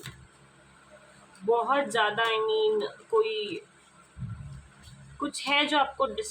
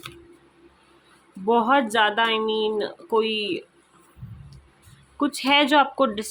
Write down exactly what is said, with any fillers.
बहुत ज़्यादा I mean कोई कुछ है जो आपको